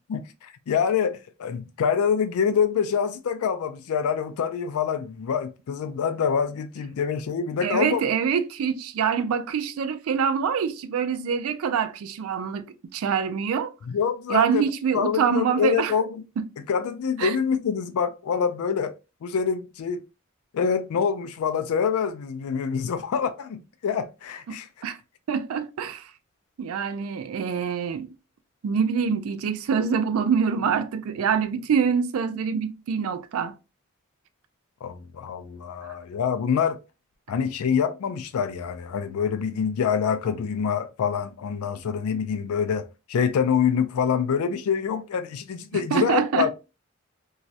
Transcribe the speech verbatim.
Yani kaynananın geri dönme şansı da kalmamış. Yani hani utanayım falan va- kızımdan da vazgeçeyim deme şeyi bile Evet, kalmamış. evet, hiç yani bakışları falan var ya, hiç böyle zerre kadar pişmanlık içermiyor. Yok Yani zaten hiçbir utanırdım. utanma falan. Evet o kadın değil emin misiniz bak valla böyle bu senin şey evet ne olmuş falan sevemez biz birbirimizi falan. Ya, Yani eee, ne bileyim, diyecek söz de bulamıyorum artık. Yani bütün sözlerin bittiği nokta. Allah Allah. Ya bunlar hani şey yapmamışlar yani. Hani böyle bir ilgi alaka duyma falan ondan sonra ne bileyim böyle şeytana uyunluk falan böyle bir şey yok yani işin içinde icraat var.